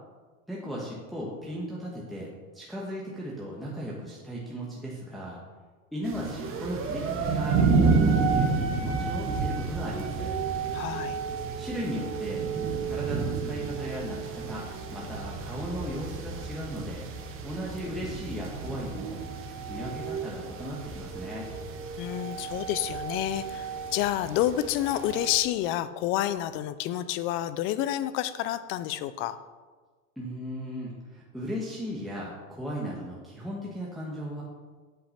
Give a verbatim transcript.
猫は尻尾をピンと立てて近づいてくると仲良くしたい気持ちですが、犬は尻尾の振り方が面倒なので気持ちを見せることがあります。はい。種類によって体の使い方や鳴き方、また顔の様子が違うので、同じ嬉しいや怖いも見分け方が異なってきますね。うん、そうですよね。じゃあ、動物の嬉しいや怖いなどの気持ちはどれぐらい昔からあったんでしょうか？うーん、嬉しいや怖いなどの基本的な感情は